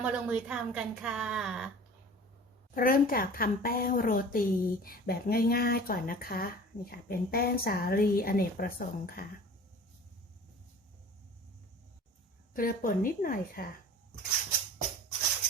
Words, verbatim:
มาลงมือทำกันค่ะเริ่มจากทำแป้งโรตีแบบง่ายๆก่อนนะคะนี่ค่ะเป็นแป้งสาลีอเนกประสงค์ค่ะเกลือป่นนิดหน่อยค่ะ